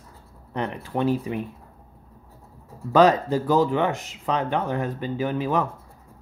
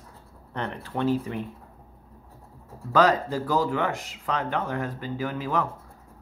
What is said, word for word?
at a twenty-three. But the Gold Rush five dollar has been doing me well.